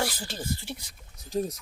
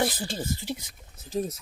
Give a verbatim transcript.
ছুটি গেছে ছুটি গেছে ছুটি গেছে